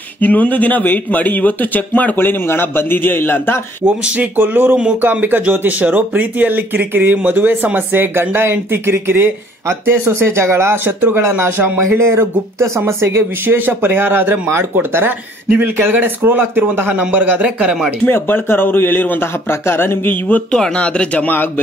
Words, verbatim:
ಇನ್ನೊಂದು ದಿನ ವೆಯ್ಟ್ ಮಾಡಿ ಇವತ್ತು ಚೆಕ್ ಮಾಡ್ಕೊಳ್ಳಿ ನಿಮ್ಗೆ ಹಣ ಬಂದಿದೆಯಾ ಇಲ್ಲ ಅಂತ. ಓಂ ಶ್ರೀ ಕೊಲ್ಲೂರು ಮೂಕಾಂಬಿಕಾ ಜ್ಯೋತಿಷ್ಯರು ಪ್ರೀತಿಯಲ್ಲಿ ಕಿರಿಕಿರಿ, ಮದುವೆ ಸಮಸ್ಯೆ, ಗಂಡ ಹೆಂಡತಿ ಕಿರಿಕಿರಿ, ಅತ್ತೆ ಸೊಸೆ ಜಗಳ, ಶತ್ರುಗಳ ನಾಶ, ಮಹಿಳೆಯರ ಗುಪ್ತ ಸಮಸ್ಯೆಗೆ ವಿಶೇಷ ಪರಿಹಾರ ಆದ್ರೆ ಮಾಡ್ಕೊಡ್ತಾರೆ. ನೀವು ಇಲ್ಲಿ ಕೆಳಗಡೆ ಸ್ಕ್ರೋಲ್ ಆಗ್ತಿರುವಂತಹ ನಂಬರ್ಗಾದ್ರೆ ಕರೆ ಮಾಡಿ. ಲಕ್ಷ್ಮಿ ಹೆಬ್ಬಾಳ್ಕರ್ ಅವರು ಹೇಳಿರುವಂತಹ ಪ್ರಕಾರ ನಿಮ್ಗೆ ಇವತ್ತು ಹಣ ಆದ್ರೆ ಜಮಾ ಆಗ್ಬೇಕು.